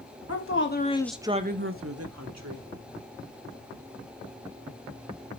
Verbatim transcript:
Her father is driving her through the country.